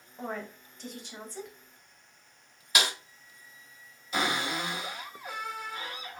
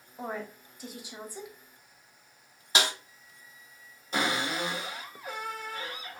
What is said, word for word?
Or did you chance it?